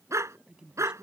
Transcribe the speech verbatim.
I can